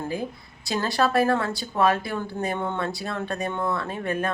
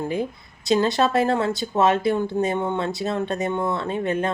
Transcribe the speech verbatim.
అండి. చిన్న షాప్ అయినా మంచి క్వాలిటీ ఉంటుందేమో, మంచిగా ఉంటదేమో అని వెళ్ళాము.